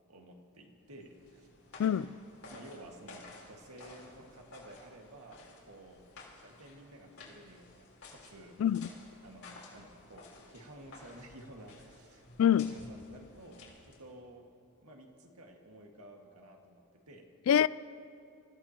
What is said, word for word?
思っていて、うん、要はその女性の方であればこう大体みんなが作れるかつ、うん、あのこう批判されないようなうんになると、えっとまあ、みっつくらい思い浮かぶかなと思ってて、え